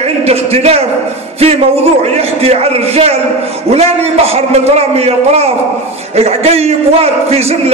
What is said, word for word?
عند اختلاف في موضوع يحكي عن الرجال ولاني بحر من رامي اطراف قيم واد في زمله